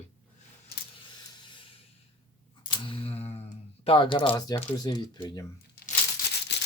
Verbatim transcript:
Так, гаразд, дякую за відповіді.